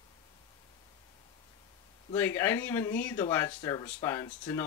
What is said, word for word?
Like, I didn't even need to watch their response to know